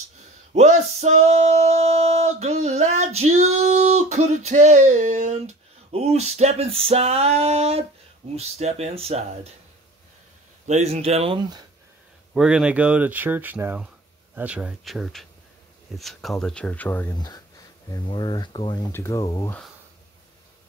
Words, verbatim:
We're so glad you could attend. Ooh, step inside. Ooh, step inside. Ladies and gentlemen, we're going to go to church now. That's right, church. It's called a church organ. And we're going to go